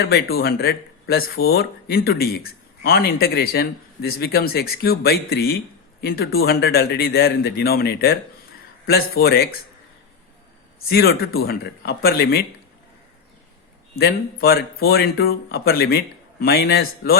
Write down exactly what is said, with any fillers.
by two hundred plus four into dx. On integration, this becomes x cube by three into two hundred already there in the denominator plus four x, zero to two hundred. Upper limit, then for four into upper limit minus lower